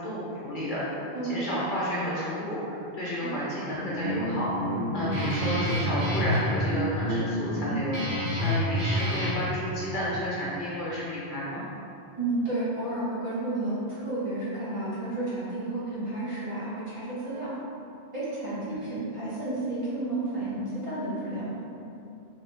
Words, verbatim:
动物鼓励的，减少化学和尘土，对这个环境呢更加友好。呃，比如说减少污染和这个抗生素残留。呃，你平时会关注鸡蛋的这个产地或者是品牌吗？嗯，对，偶尔会关注的，特别是看到特殊产地或品牌时啊，会查查资料。哎，产地品牌信息通常反映鸡蛋的质量吗？